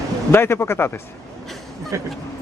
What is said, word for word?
Дайте покататись.